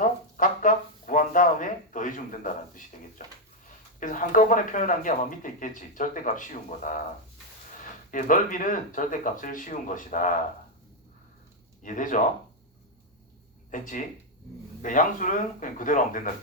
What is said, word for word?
각각 구한 다음에 더해주면 된다는 뜻이 되겠죠. 그래서 한꺼번에 표현한 게 아마 밑에 있겠지. 절대값 씌운 거다. 넓이는 절대값을 씌운 것이다. 이해되죠? 됐지? 양수는 그냥 그대로 하면 된다.